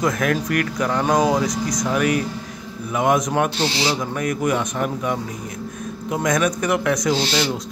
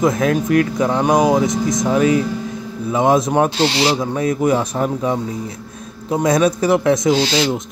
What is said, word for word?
तो hand feed कराना और इसकी सारी लवाजमात को पूरा करना ये कोई आसान काम नहीं है। तो मेहनत के तो पैसे होते हैं दोस्तों।